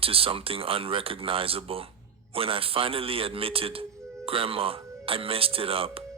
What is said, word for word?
to something unrecognizable. When I finally admitted, "Grandma, I messed it up,"